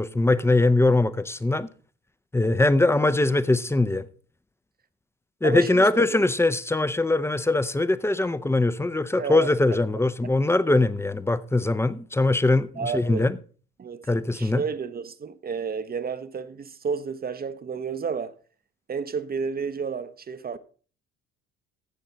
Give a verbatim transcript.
Makineyi hem yormamak açısından hem de amaca hizmet etsin diye. E peki ne yapıyorsunuz siz çamaşırlarda mesela sıvı deterjan mı kullanıyorsunuz yoksa toz deterjan mı dostum? Onlar da önemli yani baktığın zaman çamaşırın şeyinden, Evet. kalitesinden. Şöyle dostum, e, genelde tabii biz toz deterjan kullanıyoruz ama en çok belirleyici olan şey fark